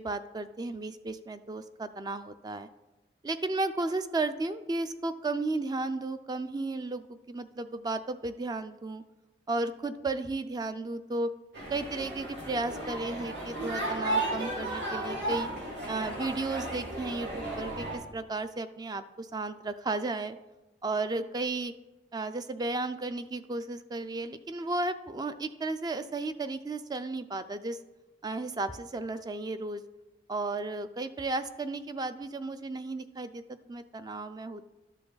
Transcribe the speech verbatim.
बात करते हैं बीच-बीच में तो उसका तनाव होता है। लेकिन मैं कोशिश करती हूँ कि इसको कम ही ध्यान दूँ, कम ही लोगों की मतलब बातों पे ध्यान दूँ और खुद पर ही ध्यान दूँ। तो कई तरीके के प्रयास करे हैं कि थोड़ा तनाव कम करने के लिए कई अ, वीडियोज़ देखे हैं यूट्यूब पर कि किस प्रकार से अपने आप को शांत रखा जाए और कई अ, जैसे व्यायाम करने की कोशिश करी है, लेकिन वो है अ, एक तरह से सही तरीके से चल नहीं पाता जिस अ, हिसाब से चलना चाहिए रोज़। और कई प्रयास करने के बाद भी जब मुझे नहीं दिखाई देता तो मैं तनाव में होती